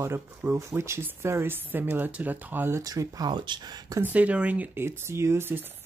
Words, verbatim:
waterproof, which is very similar to the toiletry pouch, considering its use is